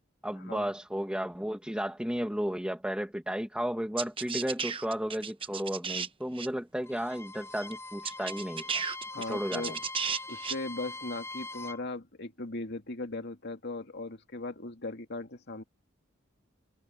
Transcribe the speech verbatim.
अब बस हो गया, अब वो चीज आती नहीं। अब लो भैया पहले पिटाई खाओ, अब एक बार पीट गए तो उसके बाद हो गया कि छोड़ो अब नहीं। तो मुझे लगता है कि हाँ, इधर से आदमी पूछता ही नहीं था कि हाँ, छोड़ो तो जाने दो। उससे बस ना कि तुम्हारा एक तो बेइज्जती का डर होता है, तो और, और उसके बाद उस डर के कारण से सामने